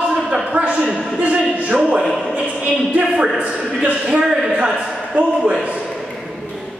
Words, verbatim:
of depression isn't joy, it's indifference, because Karen cuts both ways.